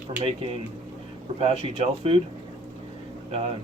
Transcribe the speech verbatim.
for making Repashy gel food. Uh,